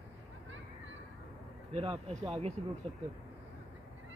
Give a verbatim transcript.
फिर आप ऐसे आगे से भी उठ सकते हो।